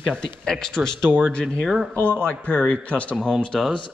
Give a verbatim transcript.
Got the extra storage in here, a lot like Perry Custom Homes does.